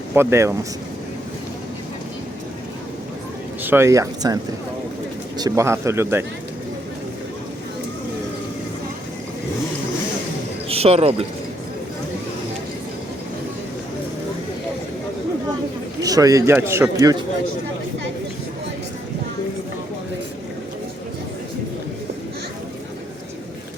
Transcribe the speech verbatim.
Подивимось. Що і як в центрі? Чи багато людей? Що роблять? Що їдять, що п'ють?